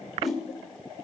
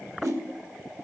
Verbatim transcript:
(no speech)